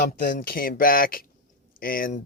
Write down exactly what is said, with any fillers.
something, came back, and